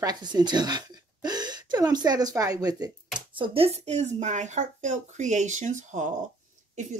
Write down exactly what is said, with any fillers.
practicing till, I, till I'm satisfied with it. So this is my Heartfelt Creations haul. If you